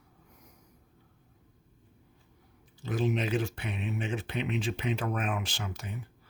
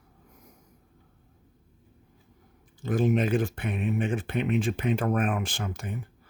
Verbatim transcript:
Little negative painting. Negative paint means you paint around something.